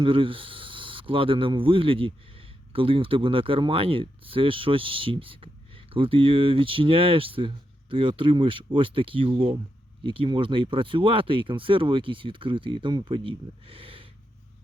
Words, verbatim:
в складеному вигляді, коли він в тебе на кармані, це щось з чимось. Коли ти її відчиняєш, ти отримуєш ось такий лом, який можна і працювати, і консерви якісь відкрити, і тому подібне.